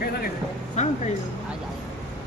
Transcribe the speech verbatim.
काय सांगायचं सांग काही